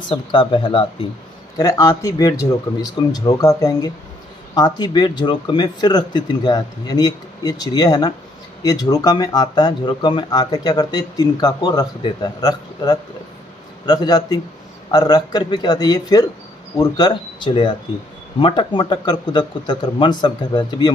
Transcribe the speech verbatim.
सबका बहलाती। कह रहे आती बेट झरोखे में, इसको हम झरोखा कहेंगे। आती बेट झरोखे में फिर रखती तिनका आती, यानी एक ये चिड़िया है ना, ये झरोखा में आता है, झरोखा में आकर क्या करते हैं, तिनका को रख देता है, रख रख रख जाती और रख कर फिर क्या होता है, ये फिर उड़कर चले आती। मटक मटक कर कुदक कुदक कर मन सब घर, जब ये